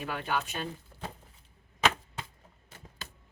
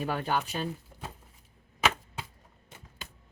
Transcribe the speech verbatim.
about adoption.